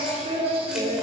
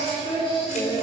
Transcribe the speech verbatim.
(no speech)